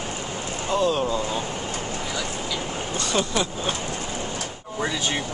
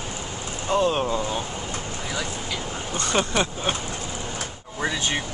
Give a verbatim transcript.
Oh. He likes the camera. Where did you